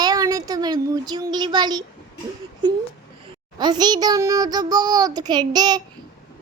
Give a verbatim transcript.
ਉਹਨੇ ਤਾਂ ਮੇਰੇ ਮੂੰਹ 'ਚ ਉਂਗਲੀ ਪਾ ਲਈ। ਅਸੀਂ ਦੋਨੋਂ ਤਾਂ ਬਹੁਤ ਖੇਡੇ।